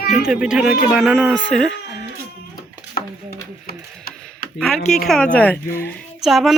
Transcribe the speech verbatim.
চিতই পিঠা নাকি বানানো আছে। আর কি খাওয়া যায়? চা বানানো